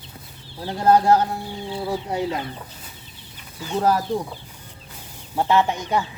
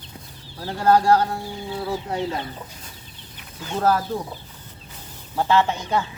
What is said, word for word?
Pag nag-alaga ka ng Rhode Island, sigurado, matatai ka.